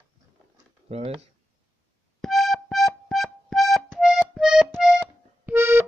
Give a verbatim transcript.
Otra vez.